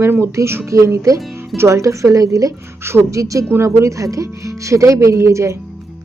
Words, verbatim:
এর মধ্যেই শুকিয়ে নিতে, জলটা ফেলে দিলে সবজির যে গুণাবলী থাকে সেটাই বেরিয়ে যায়।